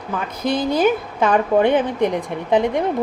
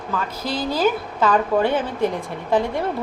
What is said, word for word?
মাখিয়ে নিয়ে তারপরে আমি তেলে ছাড়ি, তাহলে দেবে